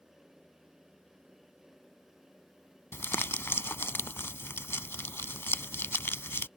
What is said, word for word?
(no speech)